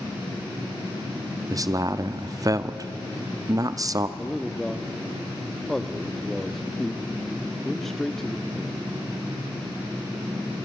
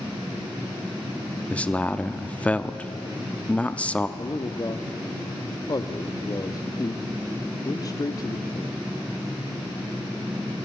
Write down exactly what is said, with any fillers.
This ladder, I felt, not saw. A little drop. Oh, it was. Move straight to the